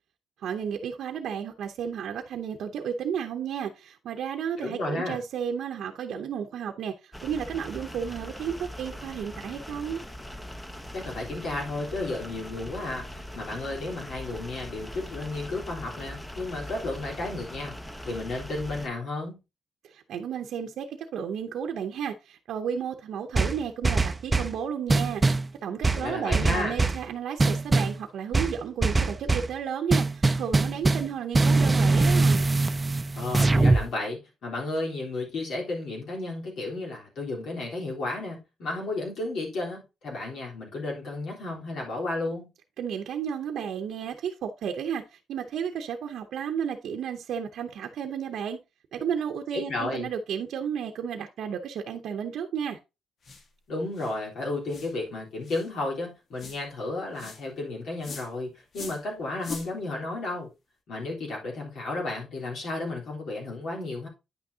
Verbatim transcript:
Hỏi nghề nghiệp y khoa đó bạn, hoặc là xem họ đã có tham gia những tổ chức uy tín nào không nha. Ngoài ra đó thì Đúng hãy rồi kiểm tra ha. xem á là họ có dẫn cái nguồn khoa học nè, cũng như là cái nội dung phù hợp với kiến thức y khoa hiện tại hay không. Chắc là phải kiểm tra thôi chứ giờ nhiều nguồn quá à. Mà bạn ơi, nếu mà hai nguồn nha đều trích lên nghiên cứu khoa học nè, nhưng mà kết luận lại trái ngược nhau, thì mình nên tin bên nào hơn? Bạn cũng nên xem xét cái chất lượng nghiên cứu đó bạn ha, rồi quy mô th mẫu thử nè, cũng như là tạp chí công bố luôn nha. Cái tổng kết Thì ra lớn đó là bạn, vậy như là ha. meta-analysis đó bạn, hoặc là hướng dẫn của những cái tổ chức y tế lớn nha, thường nó đáng tin hơn là nghiên cứu đơn lẻ đó. Ờ, thì ra là vậy. Mà bạn ơi, nhiều người chia sẻ kinh nghiệm cá nhân cái kiểu như là tôi dùng cái này thấy hiệu quả nè, mà không có dẫn chứng gì hết trơn á. Theo bạn nha, mình có nên cân nhắc không hay là bỏ qua luôn? Kinh nghiệm cá nhân á bạn, nghe nó thuyết phục thiệt ấy ha, nhưng mà thiếu cái cơ sở khoa học lắm, nên là chỉ nên xem và tham khảo thêm thôi nha bạn. Bạn cũng nên ưu tiên Biết thông tin đã rồi. được kiểm chứng nè, cũng như là đặt ra được cái sự an toàn lên trước nha. Đúng rồi, phải ưu tiên cái việc mà kiểm chứng thôi chứ. Mình nghe thử á là theo kinh nghiệm cá nhân rồi, nhưng mà kết quả là không giống như họ nói đâu. Mà nếu chỉ đọc để tham khảo đó bạn, thì làm sao để mình không có bị ảnh hưởng quá nhiều ha?